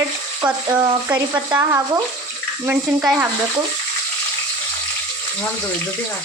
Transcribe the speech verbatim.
ಕರಿಪತ್ತ ಹಾಗೂ ಮೆಣಸಿನ್ಕಾಯಿ ಹಾಕಬೇಕು. ಒಂದು ಇದು